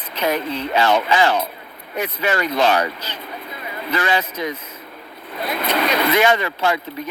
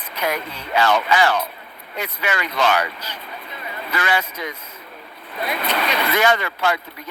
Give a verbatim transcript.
K E L L. It's very large. The rest is the other part, the beginning.